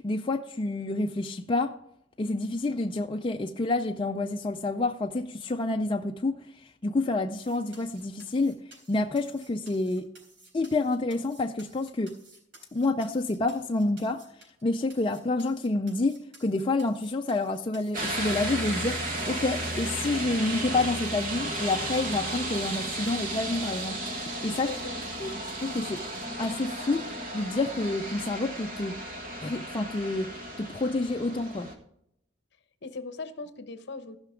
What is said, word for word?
des fois tu réfléchis pas et c'est difficile de dire ok, est-ce que là j'ai été angoissée sans le savoir, enfin tu sais, tu suranalyses un peu tout, du coup faire la différence des fois c'est difficile, mais après je trouve que c'est hyper intéressant parce que je pense que moi perso c'est pas forcément mon cas, mais je sais qu'il y a plein de gens qui l'ont dit, que des fois l'intuition ça leur a sauvé la vie de dire ok, et si je n'étais pas dans cet avis et après je vais apprendre qu'il y a eu un accident et là par exemple, et ça je trouve que c'est assez fou de dire que ton cerveau peut te, enfin, te, te protéger autant quoi. Et c'est pour ça je pense que des fois il vaut